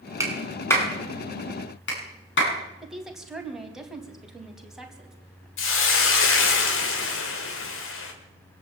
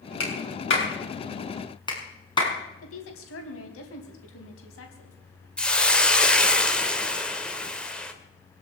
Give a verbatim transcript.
But these extraordinary differences between the two sexes